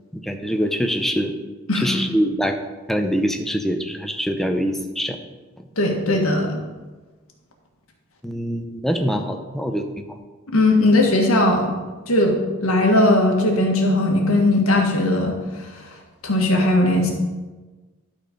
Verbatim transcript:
感觉这个确实是，确实是打开了你的一个新世界，就是还是觉得比较有意思，是这样。对对的。嗯，那就蛮好的，那我觉得挺好。嗯，你的学校就来了这边之后，你跟你大学的同学还有联系？